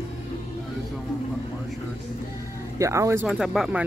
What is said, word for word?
I always want a Batman shirt. You always want a Batman